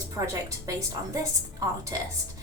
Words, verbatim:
project based on this artist.